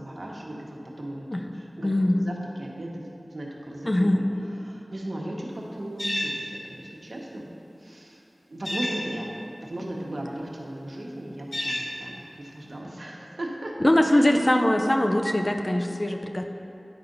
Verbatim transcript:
замораживаю, где-то потом готовить Мгм. завтраки, обеды, знаю только разогревать. Ага. Не знаю, я чё-то как-то не научилась этому, если честно. Возможно, зря. Возможно, это бы облегчило мою жизнь, и я бы там прям наслаждалась. Ну, на самом деле, самое самое лучшее- да, это, конечно, свежеприго